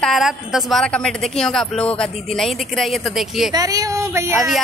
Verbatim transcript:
तारा दस बारह कमेंट देखी होगा आप लोगों का, दीदी नहीं दिख रही है तो देखिए अभी